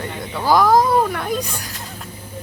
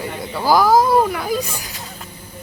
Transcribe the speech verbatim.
Wow, nice.